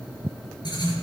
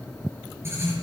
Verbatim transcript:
(no speech)